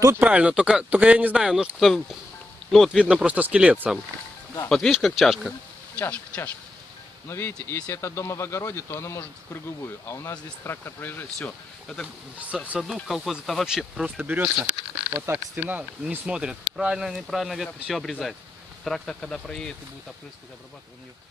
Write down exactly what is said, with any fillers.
Тут правильно, только, только я не знаю, ну что, ну вот видно просто скелет сам. Да. Вот видишь, как чашка? Чашка, чашка. Но видите, если это дома в огороде, то она может в круговую. А у нас здесь трактор проезжает, все. Это в саду, в колхозе, там вообще просто берется вот так стена, не смотрит, правильно, неправильно ветка, все обрезает. Трактор, когда проедет и будет опрыскивать, обрабатывать, он ее